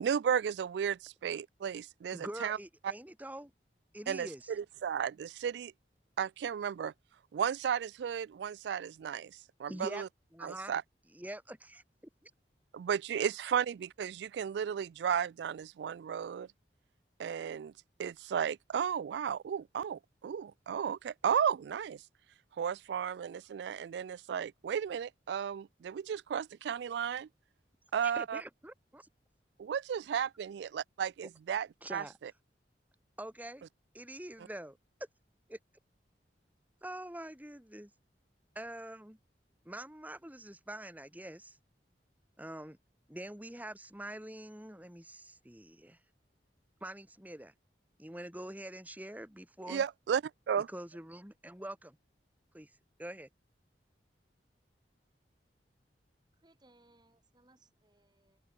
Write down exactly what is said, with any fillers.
Newburgh is a weird space place. There's a Girl, town it, ain't it though? It and is. a city side. The city, I can't remember. One side is hood, one side is nice. My brother yep. lives on the nice uh-huh. side. Yep. But you, it's funny because you can literally drive down this one road, and it's like, oh wow, ooh, oh, ooh, oh, okay, oh, nice, horse farm and this and that, and then it's like, wait a minute, um, did we just cross the county line? Uh, what just happened here? Like, like it's that drastic. Okay, it is though. Oh my goodness. Um, Mount Marvelous is fine, I guess. Um, then we have Smiling. Let me see. Smiling Smitta. You want to go ahead and share before yep, let's go. we close the room? And welcome. Please, go ahead. Greetings. Namaste.